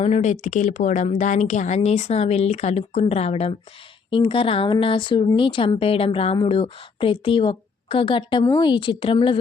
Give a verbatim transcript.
రావణుడు ఎత్తుకెళ్ళిపోవడం, దానికి ఆంజనేయ స్వామి వెళ్ళి కనుక్కుని రావడం, ఇంకా రావణాసుడిని చంపేయడం రాముడు, ప్రతి ఒక్క ఘట్టము ఈ చిత్రంలో